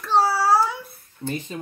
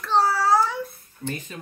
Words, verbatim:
Mason